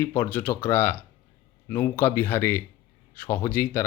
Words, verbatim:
পর্যটকরা নৌকা বিহারে সহজেই তারা